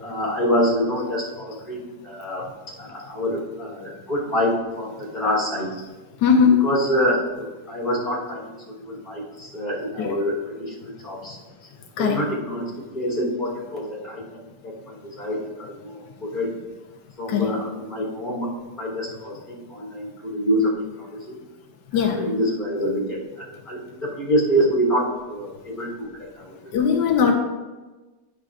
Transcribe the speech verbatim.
Uh, I was, you know, just ordering uh, uh, our uh, good mic from the Daraz side Mm-hmm. because uh, I was not finding suitable mics uh, in our traditional shops. So, you know, Correct. technology plays an important role that I can get my desired uh, you know, imported from Correct. uh, my home by just ordering online through the use of technology. And Yeah. it is very well we get that. Uh, In the previous days, we were not uh, able to get our We were not